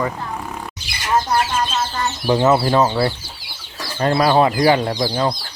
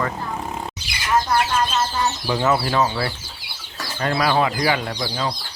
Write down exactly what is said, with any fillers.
เบิ่งเอาพี่น้องเลยให้มาหอดเทือนแหละเบิ่งเอา